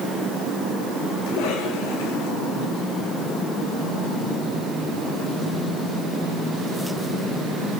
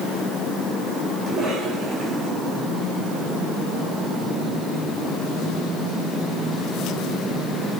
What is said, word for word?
(no speech)